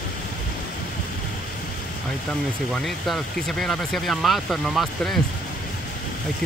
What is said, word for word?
Ahí están mis iguanitas. Quise ver a ver si había más, pero nomás tres.